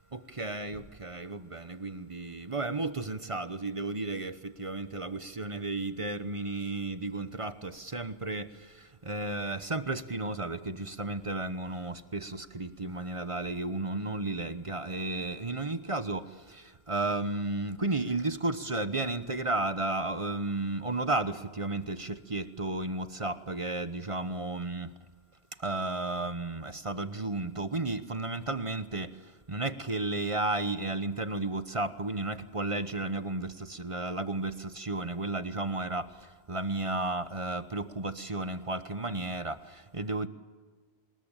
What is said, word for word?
Ok, ok, va bene, quindi vabbè, è molto sensato, sì, devo dire che effettivamente la questione dei termini di contratto è sempre, eh, sempre spinosa, perché giustamente vengono spesso scritti in maniera tale che uno non li legga, e in ogni caso um, quindi il discorso è: viene integrata, um, ho notato effettivamente il cerchietto in WhatsApp che diciamo um, è stato aggiunto, quindi fondamentalmente non è che l'A I è all'interno di WhatsApp, quindi non è che può leggere la mia conversazio- la, la conversazione, quella diciamo era la mia eh, preoccupazione in qualche maniera, e devo